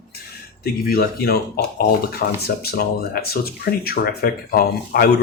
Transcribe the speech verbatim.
They give you like, you know, all, all the concepts and all of that. So it's pretty terrific. Um, I would